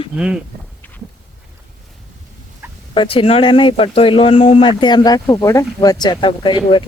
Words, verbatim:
પછી નડે નહીં, પણ તોય લોન માં ધ્યાન રાખવું પડે. વચ્ચે તમે કર્યું એટલે